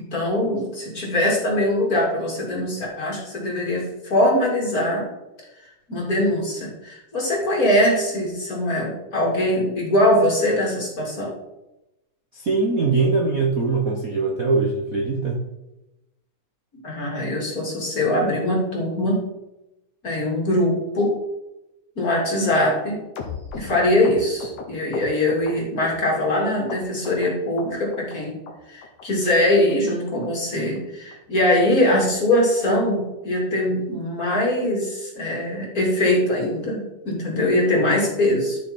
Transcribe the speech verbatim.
Então, se tivesse também um lugar para você denunciar, acho que você deveria formalizar uma denúncia. Você conhece, Samuel, alguém igual a você nessa situação? Sim, ninguém da minha turma conseguiu até hoje, acredita? Ah, eu, se fosse o seu, eu abri uma turma, aí um grupo no WhatsApp e faria isso. E eu, aí eu, eu marcava lá na Defensoria Pública para quem quiser ir junto com você. E aí a sua ação ia ter mais é, efeito ainda, entendeu? Ia ter mais peso.